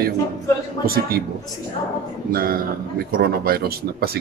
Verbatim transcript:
Yung positibo na may coronavirus na pasig